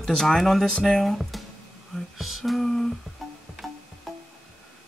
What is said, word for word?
design on this nail, like so.